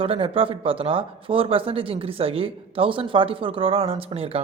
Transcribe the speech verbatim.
இதோட net profit பார்த்தோன்னா four percentage increase ஆகி தௌசண்ட் ஃபார்ட்டி ஃபோர் க்ரோராக அனௌன்ஸ் பண்ணியிருக்காங்க.